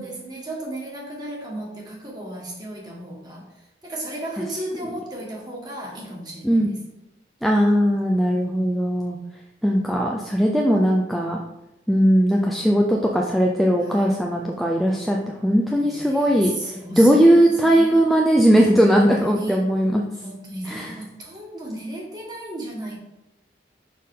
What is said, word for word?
ですね。ちょっと寝れなくなるかもって覚悟はしておいた方が、なんかそれが不確かに。安って思っておいた方がいいかもしれうん。ないです。ああ、なるほど。なんか、それでもなんか、うん、なんか仕事とかされてるお母はい。様とかいらっしゃって、本当にすごええ、い、すごどうそういうタイですね。ムマネジメントなんだろうって本当に、思います。本当に、ほとんど寝れてないんじゃない